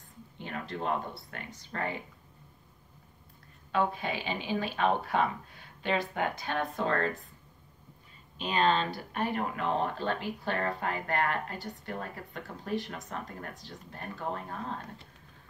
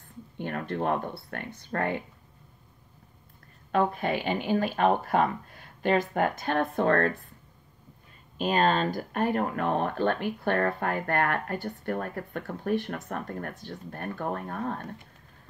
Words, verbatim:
you know, do all those things, right? Okay, and in the outcome, there's that Ten of Swords, and I don't know, let me clarify that. I just feel like it's the completion of something that's just been going on.